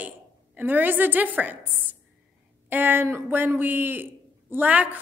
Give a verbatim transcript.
And there is a difference. And when we lack